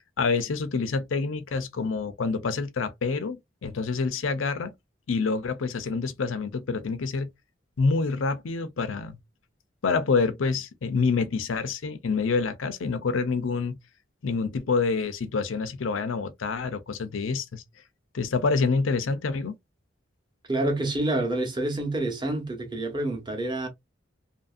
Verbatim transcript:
A veces utiliza técnicas como cuando pasa el trapero, entonces él se agarra y logra pues hacer un desplazamiento, pero tiene que ser muy rápido para, para poder pues eh, mimetizarse en medio de la casa y no correr ningún, ningún tipo de situación así que lo vayan a botar o cosas de estas. ¿Te está pareciendo interesante, amigo? Claro que sí, la verdad la historia está interesante. Te quería preguntar, era